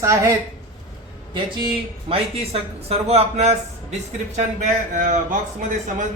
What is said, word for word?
आहेत त्याची माहिती सर्व आपणास डिस्क्रिप्शन बॉक्स मध्ये समज